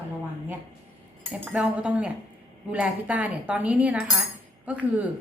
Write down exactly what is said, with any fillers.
ระวังเนี่ยแม่อ้อมก็ต้องเนี่ยดูแลพี่ต้าเนี่ยตอนนี้เนี่ยนะคะก็คือ